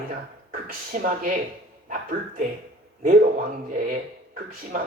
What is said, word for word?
극심하게 나쁠 때 네로 왕제의 극심한